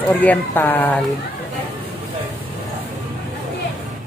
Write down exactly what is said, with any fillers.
Oriental.